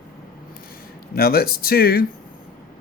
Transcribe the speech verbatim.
Now that's two.